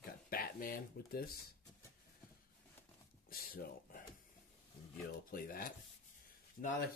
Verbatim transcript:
got Batman with this. So, you'll play that. Not a